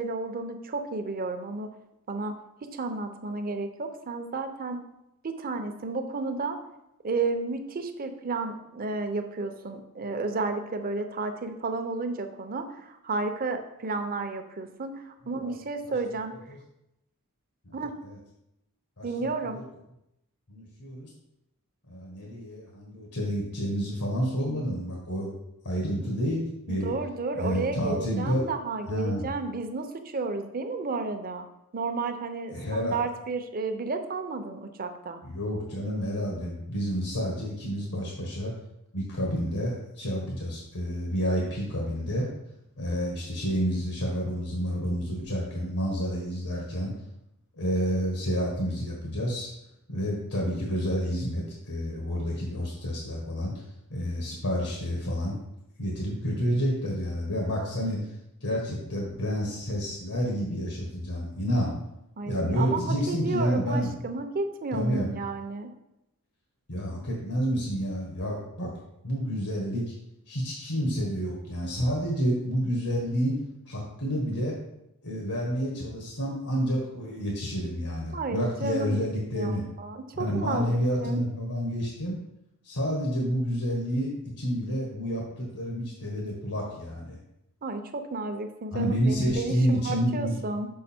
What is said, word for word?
olduğunu çok iyi biliyorum. Onu bana hiç anlatmana gerek yok. Sen zaten bir tanesin. Bu konuda e, müthiş bir plan e, yapıyorsun. E, özellikle böyle tatil falan olunca konu harika planlar yapıyorsun. Ama bir şey söyleyeceğim. Heh, dinliyorum. Otele gideceğimizi falan sormadın. Bak o ayrıntı değil. Bir Dur dur, e, oraya geleceğim, tatilde daha ha, geleceğim. Biz nasıl uçuyoruz değil mi bu arada? Normal hani her standart bir e, bilet almadın uçakta. yok canım herhalde bizim sadece ikimiz baş başa bir kabinde şey yapacağız. E, V I P kabinde e, işte şeyimizi, şarabımızı, marabamızı uçarken, manzarayı izlerken e, seyahatimizi yapacağız. Ve tabii ki özel hizmet, e, oradaki hostesler falan e, siparişleri falan getirip götürecekler yani. Ve bak seni gerçekten prensesler gibi yaşatacağım. İnan. Ya Ay böyle ama hak diyeceksin ki yani ediyorum ben aşkım. Hak etmiyor tabii muyum yani? ya hak etmez misin ya? Ya bak bu güzellik hiç kimsede yok. Yani sadece bu güzelliğin hakkını bile e, vermeye çalışsam ancak yetişirim yani. Ay Bırak diğer canım ya. özelliklerini. Hani Çok maneviyatını naziksin. falan geçtim. Sadece bu güzelliği için bile bu yaptıklarım hiç devede kulak yani. Ay çok naziksin Hani canım beni benim. Beni seçtiğin için bu şımartıyorsun.